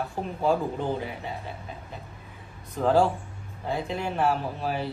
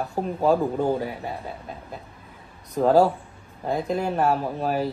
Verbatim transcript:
không có đủ đồ để để để để, để sửa đâu. Đấy, thế nên là mọi người